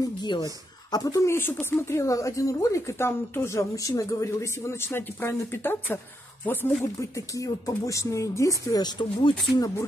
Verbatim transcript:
делать. А потом я еще посмотрела один ролик, и там тоже мужчина говорил, если вы начинаете правильно питаться, у вас могут быть такие вот побочные действия, что будет сильно бурчать.